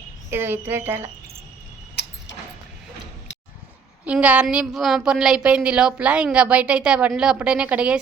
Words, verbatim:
ఏదో ఎత్తి పెట్టాలి. ఇంకా అన్ని పనులు అయిపోయింది లోపల. ఇంకా బయట అయితే ఆ బండ్లు అప్పుడైనా కడిగేసి